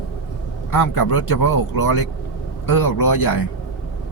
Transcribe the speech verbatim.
ห้ามกลับรถเฉพาะหกล้อเล็กเออหกล้อใหญ่